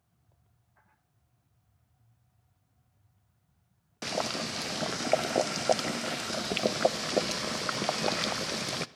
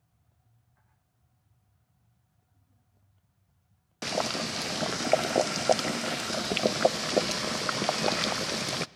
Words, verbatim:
(no speech)